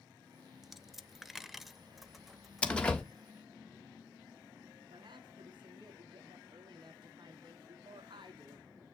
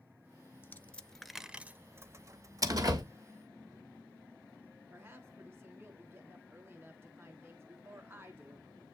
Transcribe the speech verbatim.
Perhaps pretty soon you'll be getting up early enough to find things before I do.